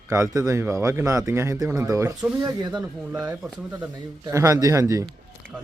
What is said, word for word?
ਕੱਲ ਤੇ ਤੁਸੀਂ ਵਾਵਾ ਗਨਾਤੀਆਂ ਸੀ ਤੇ ਹੁਣ ਦੋ परसों भी है ਤੁਹਾਨੂੰ ਫੋਨ ਲਾਇਆ परसों भी ਤੁਹਾਡਾ ਨਹੀਂ हाँ जी हाँ जी